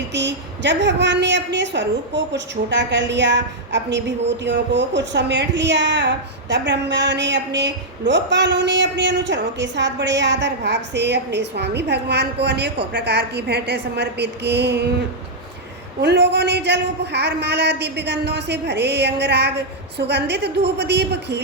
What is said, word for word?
जब भगवान ने अपने स्वरूप को कुछ छोटा कर लिया, अपनी विभूतियों को कुछ समेट लिया, तब ब्रह्मा ने अपने लोकपालों ने अपने अनुचरों के साथ बड़े आदर भाव से अपने स्वामी भगवान को अनेकों प्रकार की भेंटें समर्पित की। उन लोगों ने जल, उपहार, माला, दिव्य गंधों से भरे अंगराग, सुगंधित धूप, दीप, खील